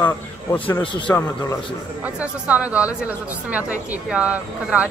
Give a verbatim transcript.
Od se ne su same dolazile. Od se su same dolazile, zato što sam ja taj tip, ja kad radim